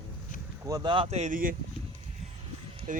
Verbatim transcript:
কুয়াদা তো এদিকে